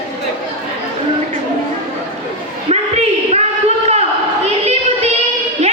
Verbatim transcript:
ಮಂತ್ರಿ ಬಾ ಕೂತ್ಕೋ. ಇಲ್ಲಿ ಬುದ್ಧಿ